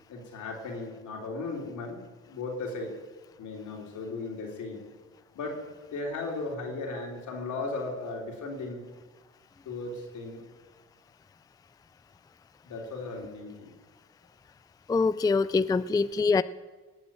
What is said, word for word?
It's happening not only human, both the side, I mean also doing the same. But they have the higher hand, some laws are uh, defending towards them. That's what I'm thinking. Okay, okay, completely.